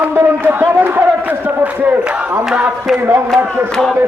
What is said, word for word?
আন্দোলনকে দমন করার চেষ্টা করছে। আমরা আজকে লং মার্চের সমাবেশ